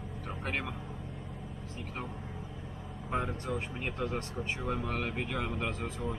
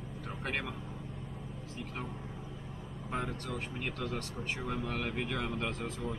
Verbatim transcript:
trochę nie ma. Zniknął. Bardzo już mnie to zaskoczyłem, ale wiedziałem od razu o co chodzi.